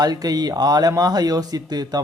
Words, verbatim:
வாழ்க்கையை ஆழமாக யோசித்து